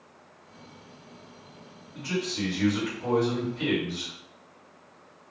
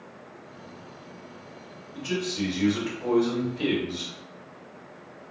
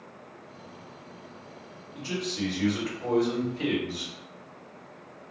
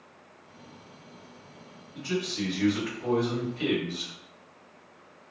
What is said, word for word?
The gypsies use it to poison pigs.